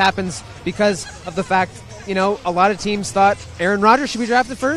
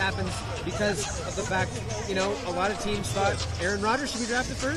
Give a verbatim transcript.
happens because of the fact, you know, a lot of teams thought Aaron Rodgers should be drafted first.